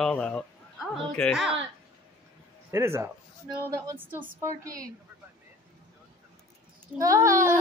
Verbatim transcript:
All out. Oh, okay. It's out. It is out. No, that one's still sparking. Oh.